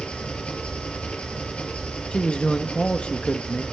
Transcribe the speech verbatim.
She was doing all she could to make